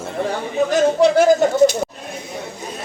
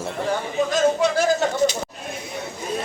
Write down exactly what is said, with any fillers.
ઉપર કર એટલે ખબર પડે.